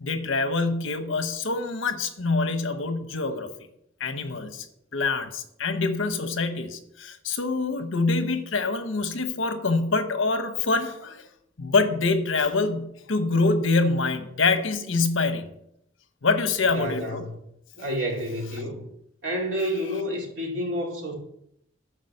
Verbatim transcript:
They travel gave us so much knowledge about geography, animals, plants, and different societies. So today we travel mostly for comfort or fun, but they travel to grow their mind. That is inspiring. What do you say about Yeah, it, yeah, bro? I agree with you. And uh, you know, speaking of so